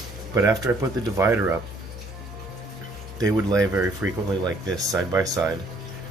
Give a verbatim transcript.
But after I put the divider up, they would lay very frequently like this, side by side.